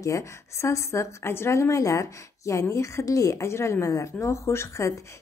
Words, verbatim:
sassiq ajralmalar, ya'ni hidli ajralmalar, noxush hid